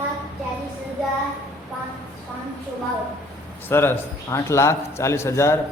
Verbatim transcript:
ચાલીસ હજાર પાંચસો બાવન. સરસ, આઠ લાખ ચાલીસ હજાર